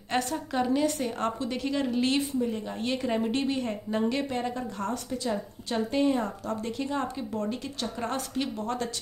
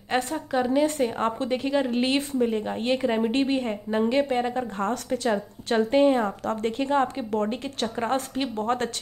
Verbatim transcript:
ऐसा करने से आपको देखिएगा रिलीफ मिलेगा। ये एक रेमेडी भी है। नंगे पैर अगर घास पे चल चलते हैं आप, तो आप देखिएगा आपके बॉडी के चक्रास भी बहुत अच्छे